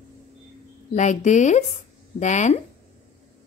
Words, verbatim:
like this. Then